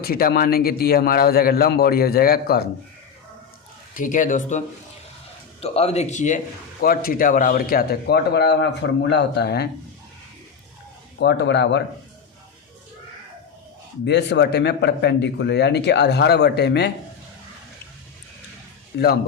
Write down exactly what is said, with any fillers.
Theta मानेंगे तो ये हमारा हो जाएगा लंब और ये हो जाएगा कर्ण। ठीक है दोस्तों, तो अब देखिए कॉट थीटा बराबर क्या आता है। कॉट बराबर हमारा फॉर्मूला होता है कॉट बराबर बेस बटे में परपेंडिकुलर, यानी कि आधार बटे में लंब।